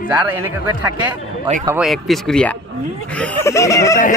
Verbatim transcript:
যার এনেকৈ থাকে ওই খাব এক পিস করিয়া।